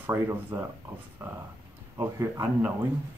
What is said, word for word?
afraid of the of uh, of her unknowing.